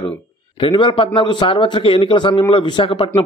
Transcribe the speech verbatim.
రెండు వేల పద్నాలుగు సార్వత్రిక ఎన్నికల సమయంలో విశాఖపట్నం